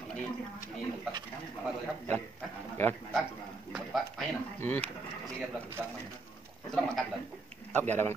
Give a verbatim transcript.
Ini ini tempat apa tuh kan? Ya. Pak, Pak, main. Hmm. Ini kan belakang utama. Sudah makan kan? Apa dia ada bang?